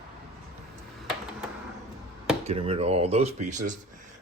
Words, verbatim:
Getting rid of all those pieces.